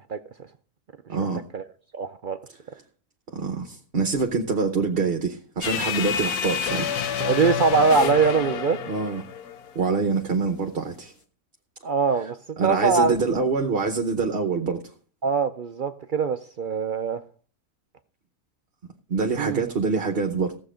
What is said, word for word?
محتاج اساسا، مش محتاج اه. كلام الصراحه خالص يعني. اه انا سيبك انت بقى تقول الجايه دي عشان لحد دلوقتي محتار، فاهم؟ دي صعبه قوي عليا انا بالذات. اه وعليا انا كمان برضه عادي. اه بس انت انا عايز ادي مثلا. ده الاول وعايز ادي ده الاول برضه. اه بالظبط كده، بس آه، ده ليه حاجات مم. وده ليه حاجات برضه.